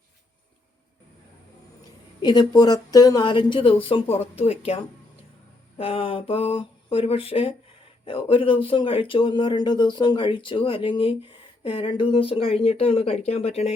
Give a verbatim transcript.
ഇത് പുറത്ത് നാലഞ്ച് ദിവസം പുറത്ത് വയ്ക്കാം. അപ്പോൾ ഒരു പക്ഷേ ഒരു ദിവസം കഴിച്ചു, ഒന്നോ രണ്ടോ ദിവസം കഴിച്ചു, അല്ലെങ്കിൽ രണ്ട് മൂന്ന് ദിവസം കഴിഞ്ഞിട്ടാണ് കഴിക്കാൻ പറ്റണേ